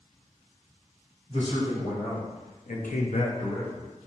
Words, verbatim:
The serpent went out and came back directly